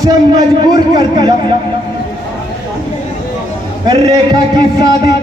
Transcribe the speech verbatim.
से मजबूर कर दिया। रेखा की शादी